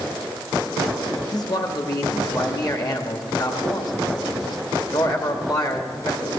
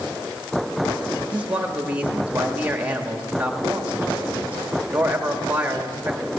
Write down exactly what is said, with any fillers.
This is one of the reasons why we are animals without form, nor ever acquire the special